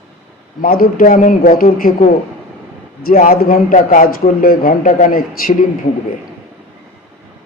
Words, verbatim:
মাধবটা এমন গতর খেকো যে আধ ঘন্টা কাজ করলে ঘন্টা কানেক ছিলিম ফুঁকবে।